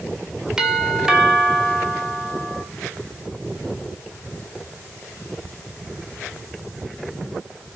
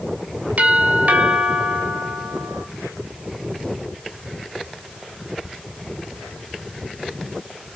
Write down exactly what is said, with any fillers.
(no speech)